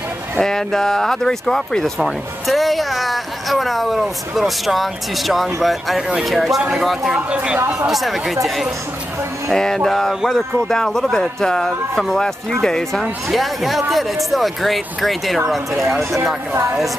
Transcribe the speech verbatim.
And uh, how'd the race go out for you this morning? Today, uh, I went out a little, little strong, too strong, but I didn't really care. I just wanted to go out there and just have a good day. And uh, weather cooled down a little bit uh, from the last few days, huh? Yeah, yeah, it did. It's still a great, great day to run today. I'm not gonna lie. It's